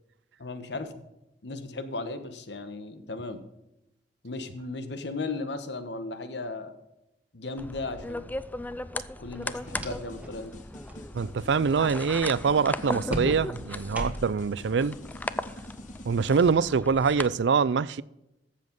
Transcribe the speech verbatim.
انا مش عارف الناس بتحبه على ايه، بس يعني تمام. مش مش بشاميل مثلا ولا حاجه جامده عشان Lo quieres poner le puedes كل le الناس puedes بتحبها كده بالطريقه دي. ما انت فاهم اللي هو يعني ايه، يعتبر اكله مصريه يعني، هو اكتر من بشاميل، والبشاميل مصري وكل حاجه، بس اللي هو المحشي